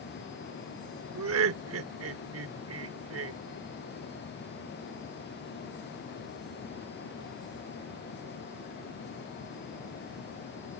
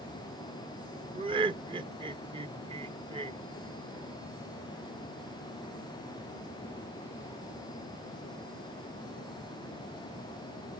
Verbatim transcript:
(no speech)